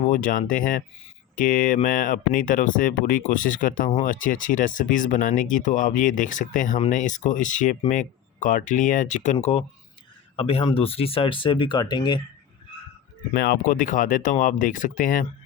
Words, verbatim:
वो जानते हैं कि मैं अपनी तरफ से पूरी कोशिश करता हूँ अच्छी अच्छी रेसिपीज़ बनाने की। तो आप ये देख सकते हैं हमने इसको इस शेप में काट लिया है चिकन को। अभी हम दूसरी साइड से भी काटेंगे, मैं आपको दिखा देता हूँ, आप देख सकते हैं।